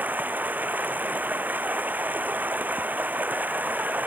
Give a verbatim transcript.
(no speech)